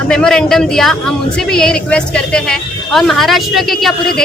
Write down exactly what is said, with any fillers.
Memorandum दिया। हम उनसे भी यही रिक्वेस्ट करते हैं और महाराष्ट्र के क्या पूरे